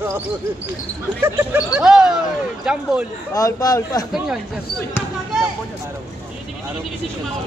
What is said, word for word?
Jambol. Paul, Paul, Paul. Ganyan, sir. Jambol yung araw. Araw.